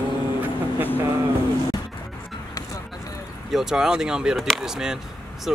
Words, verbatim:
Yo, Tar, I don't think I'm gonna be able to do this, man.